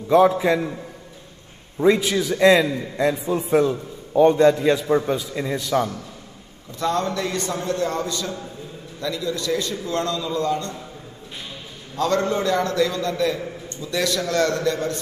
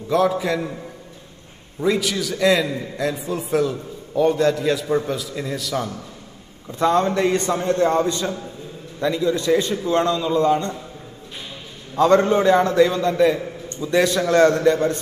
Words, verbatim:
God can reach His end and fulfill all that He has purposed in His Son. കർത്താവിൻ്റെ ഈ സമയത്തെ ആവശ്യം തനിക്കൊരു ശേഷിപ്പ് വേണമെന്നുള്ളതാണ്. അവരിലൂടെയാണ് ദൈവം തൻ്റെ ഉദ്ദേശങ്ങളെ അതിൻ്റെ